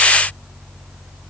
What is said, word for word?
(no speech)